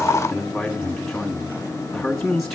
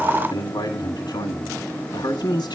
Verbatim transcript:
and inviting him to join me. The herdsman's